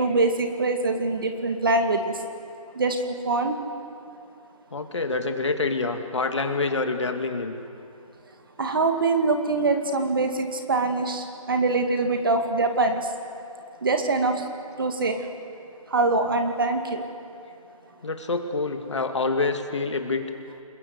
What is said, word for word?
basic phrases in different languages just for fun. Okay, that's a great idea. What language are you dabbling in? I have been looking at some basic Spanish and a little bit of Japanese, just enough to say hello and thank you. That's so cool. I always feel a bit